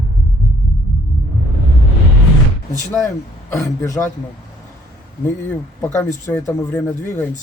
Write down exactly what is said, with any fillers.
Начинаем бежать мы. Мы, и пока мы все это мы время двигаемся,